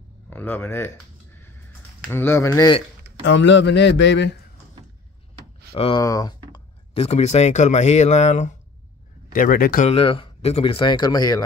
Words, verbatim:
I'm loving it. I'm loving it. I'm loving it, baby. Uh, this gonna be the same color my headliner. That right, that color there. This gonna be the same color my headliner.